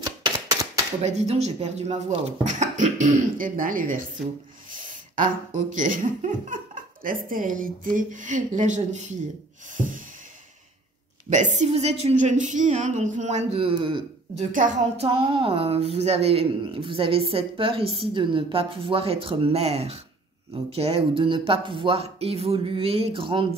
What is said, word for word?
Oh bah dis donc, j'ai perdu ma voix. Oh. Eh ben les Verseaux. Ah, ok. La stérilité, la jeune fille. Bah, si vous êtes une jeune fille, hein, donc moins de, de quarante ans, euh, vous, avez, vous avez cette peur ici de ne pas pouvoir être mère, ok, ou de ne pas pouvoir évoluer, grandir.